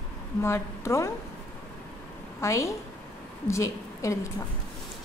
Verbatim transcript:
மற்றும் I J எழுதிக்கலாம்.